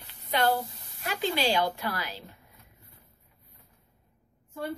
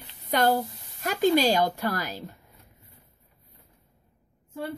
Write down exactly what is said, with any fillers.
So, happy mail time. So I'm